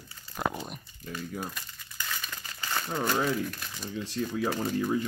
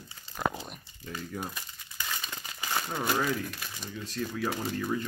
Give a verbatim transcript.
Probably. There you go. Alrighty, we're going to see if we got one of the original